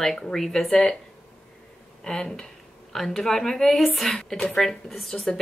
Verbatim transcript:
like revisit and undivide my face. A different, this is just a